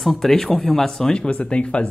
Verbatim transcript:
São três confirmações que você tem que fazer.